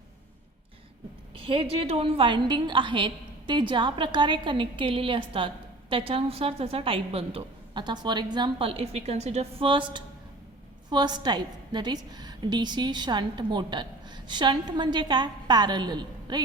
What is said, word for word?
हे जे दोन वाइंडिंग आहेत ते ज्या प्रकारे कनेक्ट केलेले असतात त्याच्यानुसार त्याचा टाईप बनतो. आता for example if we consider first first type that is D C shunt motor. Shunt म्हणजे काय? Parallel, right.